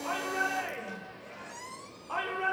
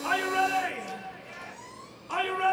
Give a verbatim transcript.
(no speech)